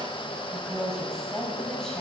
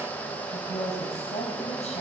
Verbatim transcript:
The growth of self